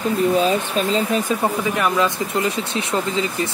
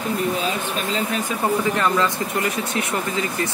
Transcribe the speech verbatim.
viewers, family and ফ্রেন্ডসের পক্ষ থেকে আমরা আজকে চলে এসেছি শোপিজের একটি